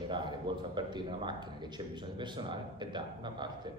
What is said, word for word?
vuol far partire una macchina che c'è bisogno di personale e da una parte